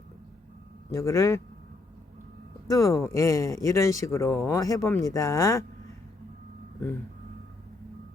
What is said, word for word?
여기를 뚝, 예, 이런 식으로 해봅니다. 음.